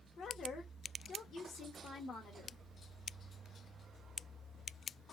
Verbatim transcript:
Brother, don't use syncline monitor.